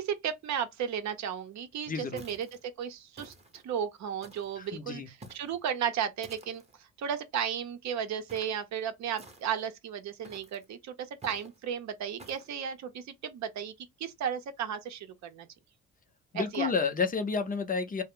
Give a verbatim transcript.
सी tip मैं आपसे लेना चाहूंगी कि जी, जैसे ज़रूर। मेरे जैसे कोई सुस्त लोग हों जो बिल्कुल जी। शुरू करना चाहते हैं लेकिन थोड़ा सा टाइम की वजह से या फिर अपने आप आलस की वजह से नहीं करते, छोटा सा टाइम फ्रेम बताइए कैसे, या छोटी सी टिप बताइए कि किस तरह से कहाँ से शुरू करना चाहिए ऐसी बिल्कुल, आदत। जैसे अभी आपने बताया कि